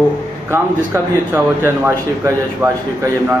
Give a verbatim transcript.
तो काम जिसका भी अच्छा हो, चाहे नवाज शरीफ का या शहबाज शरीफ का या इमरान